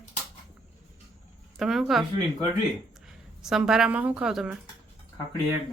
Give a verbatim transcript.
તમે શું ખાવ? સંભારામાં શું ખાવ તમે? ખાખડી એક